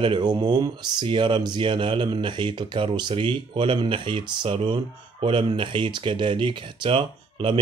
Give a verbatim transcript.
على العموم السيارة مزيانة، لا من ناحية الكاروسري ولا من ناحية الصالون ولا من ناحية كذلك حتى